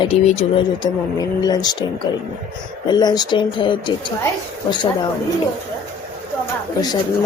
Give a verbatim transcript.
TV જોવા જોતા મમ્મીને લંચ ટાઈમ કરીને લંચ ટાઈમ થયો તેથી વરસાદ આવવા માંડ્યો. વરસાદની